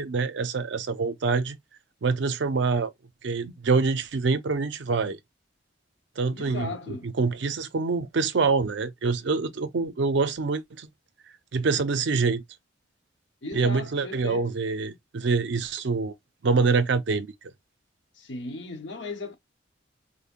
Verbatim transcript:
né, essa essa vontade vai transformar o que de onde a gente vem para onde a gente vai, tanto em Exato. em conquistas como pessoal, né. Eu s eu eu tô com eu gosto muito de pensar desse jeito, e é muito Exato, legal perfeito. ver ver isso de uma maneira acadêmica. Sim, não, é exata